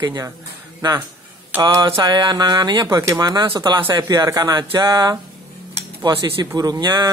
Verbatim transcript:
sebagainya. Nah, uh, saya nanganinya bagaimana? Setelah saya biarkan aja posisi burungnya